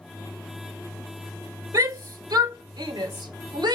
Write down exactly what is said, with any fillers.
Mister Enos, please.